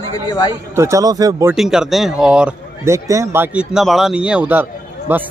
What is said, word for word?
के लिए भाई। तो चलो फिर बोटिंग करते हैं और देखते हैं, बाकी इतना बड़ा नहीं है उधर, बस